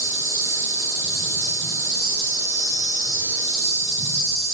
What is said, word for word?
(no speech)